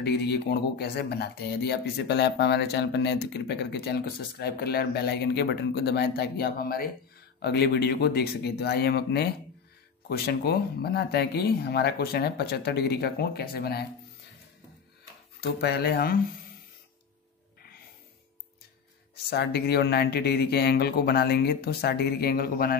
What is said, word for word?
Degree के कोण को कैसे बनाते हैं। यदि आप इससे पहले आप हमारे चैनल पर नए तो कृपया करके चैनल को सब्सक्राइब कर लें और बेल आइकन के बटन को दबाएं ताकि आप हमारे अगले वीडियो को देख सकें। तो आइए हम अपने क्वेश्चन को बनाते हैं कि हमारा क्वेश्चन है पचहत्तर डिग्री का कोण कैसे बनाएं। तो पहले हम साठ डिग्री और नब्बे डिग्री के एंगल को बना लेंगे। तो साठ डिग्री के एंगल को बनाने